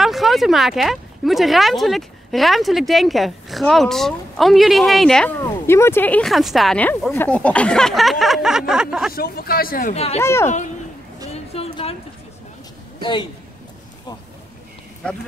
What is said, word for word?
Om groter maken, hè? Je moet ruimtelijk, ruimtelijk denken. Groot. Om jullie heen, hè? Je moet erin gaan staan, hè? Zoveel kaarsen hebben. Ja, joh. Zo'n ruimte tussen. Eén.